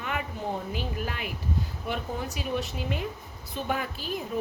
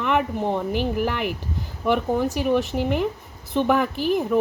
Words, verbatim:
Hard morning light. और कौन सी रोशनी में? सुबह की